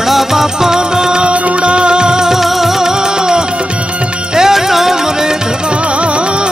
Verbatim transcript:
बापा